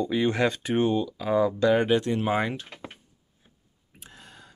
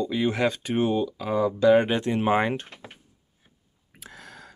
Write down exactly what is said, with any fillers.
You have to uh, bear that in mind.